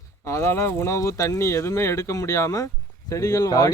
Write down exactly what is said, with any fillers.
அதால் உணவு தண்ணி எதுவுமே எடுக்க முடியாமல் செடிகள் வாடி